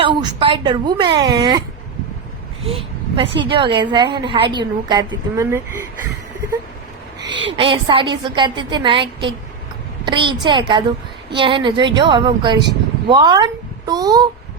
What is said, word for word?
હું spider women. પછી જો ગાઈસ હે ને સાડી સુકાતી હતી મને અહીંયા સાડી સુકાતી હતી ને એક ટ્રી છે કાદું અહીંયા હે ને જોઈ જો હવે હું કરીશ વન ટુ